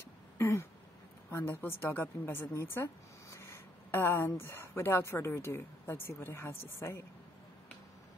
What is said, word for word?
Wonderful dog up in Bezednica. And without further ado, let's see what it has to say.